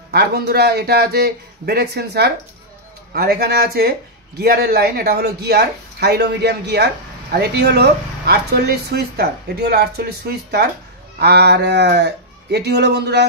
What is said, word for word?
আর বন্ধুরা এটা আছে ব্রেক সেন্সার, আর এখানে আছে গিয়ারের লাইন, এটা হলো gear, high low medium gear. আর এটি হলো আটচল্লিশ সুইচ তার, এটি হলো আটচল্লিশ সুইচ তার। আর এটি হলো বন্ধুরা